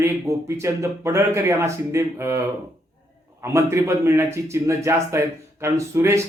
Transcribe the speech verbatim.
गोपीचंद पडळकर यांना शिंदे मंत्रिपद मिळण्याची चिन्ह जास्त आहेत, कारण सुरेश